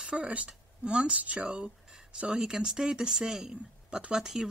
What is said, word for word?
first wants Joe so he can stay the same, but what he